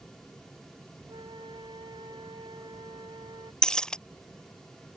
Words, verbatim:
(no speech)